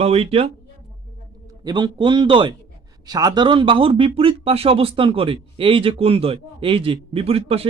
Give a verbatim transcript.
বাহু এইটা, এবং কোণদ্বয় সাধারণ বাহুর বিপরীত পাশে অবস্থান করে। এই যে কোণদ্বয়, এই যে বিপরীত পাশে